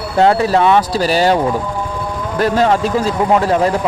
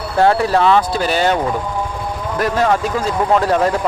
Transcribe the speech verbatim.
Battery last വരെ ഓടും. ഇതിന് അധികം സിപ്പ് മോഡൽ, അതായത്